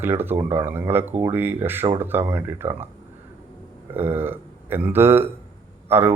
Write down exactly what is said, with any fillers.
കണക്കിലെടുത്തുകൊണ്ടാണ്, നിങ്ങളെ കൂടി രക്ഷപ്പെടുത്താൻ വേണ്ടിയിട്ടാണ്. എന്ത് അറിവ്